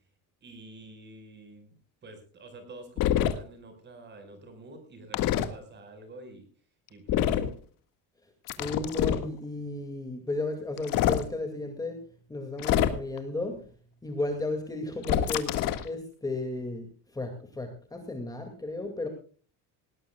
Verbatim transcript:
Y pues, o sea, todos como están en, otra, en otro mood y de repente pasa algo y, y pues... Sí, no, y, y pues ya ves, o sea, ya ves que al siguiente nos estamos riendo. Igual ya ves que dijo que este, fue a, fue a cenar, creo, pero